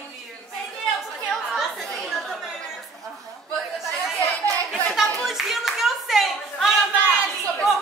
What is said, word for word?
Porque eu faço ainda também, né? Você tá fugindo que eu sei. Ah, Mari!